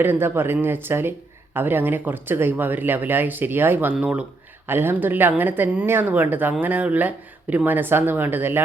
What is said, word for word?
അവരെന്താ പറയുന്നത് വെച്ചാൽ അവരങ്ങനെ കുറച്ച് കഴിയുമ്പോൾ അവർ ലെവലായി ശരിയായി വന്നോളും. അൽഹംദുലില്ലാ അങ്ങനെ തന്നെയാണ് വേണ്ടത്. അങ്ങനെയുള്ള ഒരു മനസ്സാണ് വേണ്ടത്. എല്ലാ